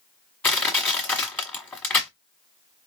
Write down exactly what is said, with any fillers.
(no speech)